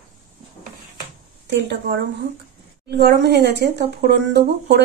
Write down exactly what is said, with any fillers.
তেলটা গরম হোক। তেল গরম হয়ে গেছে, তা ফোড়ন দেবো। ফোড়ন